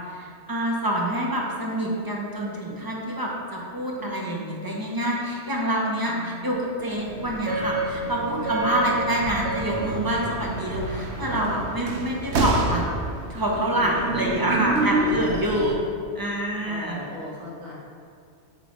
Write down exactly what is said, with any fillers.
อ่าสอนให้แบบสนิทกันจนถึงขั้นที่แบบจะพูดอะไรอย่างนี้ได้ง่ายๆอย่างเราเนี้ยอยู่กับเจทุกวันเนี้ยค่ะเราพูดคำว่าอะไรก็ได้นะจะยกมือไหว้สวัสดีเลยแต่เราแบบไม่ไม่ได้บอกมันเขาเท่าไหร่เลยอะค่ะแอบอื่นอยู่อ่า